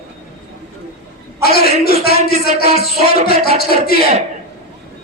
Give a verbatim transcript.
अगर हिंदुस्तान की सरकार सौ रुपए खर्च करती है